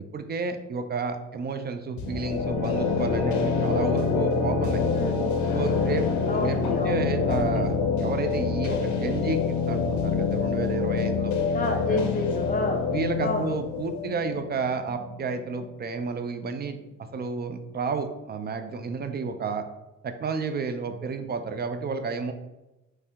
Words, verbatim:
ఇప్పటికే ఈ ఒక ఎమోషన్స్, ఫీలింగ్స్, బంధుత్వాలనేటివి చాలా వరకు పోతున్నాయి. సో, రేపు రేపు వచ్చే ఆహ్, ఎవరైతే ఈ యొక్క జెన్‌జీ కిడ్స్ అంటున్నారు కదా! రెండు వేల ఇరవై ఐదులో ఆ! జెన్‌జీస్. ఆ! వీళ్ళకసలు అవును. పూర్తిగా ఈ యొక్క ఆప్యాయతలు, ప్రేమలు ఇవన్నీ అసలు రావు ఆహ్, మాక్సిమం. ఎందుకంటే ఈ ఒక టెక్నాలజీ వేలో పెరిగిపోతారు కాబట్టి వాళ్ళకి ఆ ఎమో